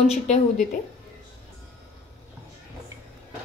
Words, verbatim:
दोन शिट्ट्या होऊ देते.